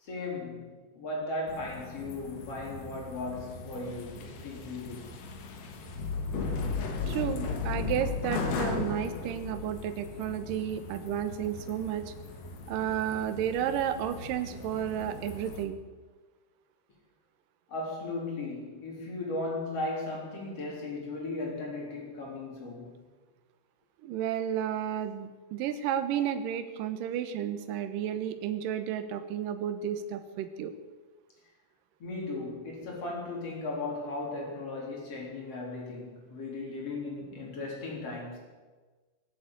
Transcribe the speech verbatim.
Say what that finds you, find what works for you, stick with it. True, I guess that's the nice thing about the technology advancing so much. Uh, there are uh, options for uh, everything. Absolutely. If you don't like something, there's usually alternative coming soon. Well, uh, this have been a great conversations. I really enjoyed uh, talking about this stuff with you. Me too. It's a fun to think about how technology is changing everything. We're living in interesting times.